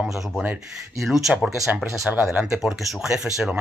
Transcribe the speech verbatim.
vamos a suponer, y lucha porque esa empresa salga adelante porque su jefe se lo